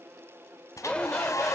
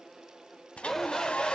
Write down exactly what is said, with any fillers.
(no speech)